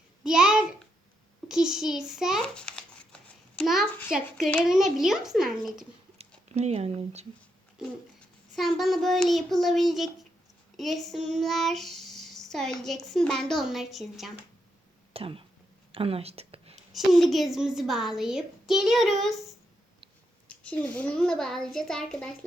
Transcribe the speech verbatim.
Diğer kişi ise ne yapacak? Görevi ne biliyor musun anneciğim? Ne anneciğim? Sen bana böyle yapılabilecek resimler söyleyeceksin. Ben de onları çizeceğim. Tamam. Anlaştık. Şimdi gözümüzü bağlayıp geliyoruz. Şimdi bununla bağlayacağız arkadaşlar.